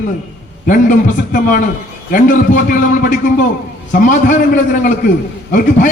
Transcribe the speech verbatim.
രണ്ടും പ്രസക്തമാണ്. രണ്ട് റിപ്പോർട്ടുകൾ നമ്മൾ പഠിക്കുമ്പോൾ സമാധാനമില്ല ജനങ്ങൾക്ക്, അവർക്ക് ഭയം.